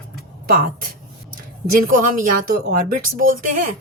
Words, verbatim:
path, जिनको हम या तो ऑर्बिट्स बोलते हैं